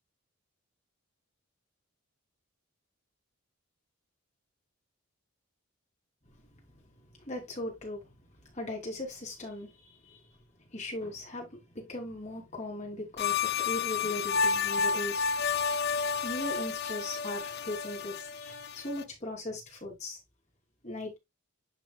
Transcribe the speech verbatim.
That's so true. Our digestive system issues have become more common because of irregularity nowadays. Many youngsters are facing this. So much processed foods, night